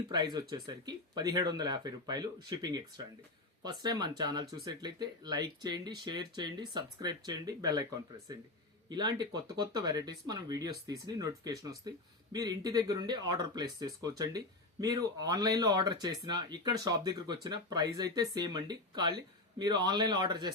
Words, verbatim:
Price వచ్చేసరికి పదిహేడు వందల యాభై రూపాయలు షిప్పింగ్ ఎక్స్ట్రా అండి. ఫస్ట్ టైం మన ఛానల్ చూసేట్లయితే లైక్ చేయండి, షేర్ చేయండి, సబ్స్క్రైబ్ చేయండి, బెల్ ఐకాన్ ప్రెస్ చేయండి. ఇలాంటి కొత్త కొత్త వెరైటీస్ మనం వీడియోస్ తీసి నోటిఫికేషన్ వస్తాయి. మీరు ఇంటి దగ్గర ఉండి ఆర్డర్ ప్లేస్ చేసుకోవచ్చండి. మీరు ఆన్లైన్ లో ఆర్డర్ చేసినా ఇక్కడ షాప్ దగ్గరకు వచ్చిన ప్రైస్ అయితే సేమ్ అండి. ఖాళీ మీరు ఆన్లైన్ లో ఆర్డర్ చేస్తే